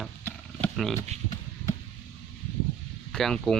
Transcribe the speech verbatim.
นี่เครื่องปรุง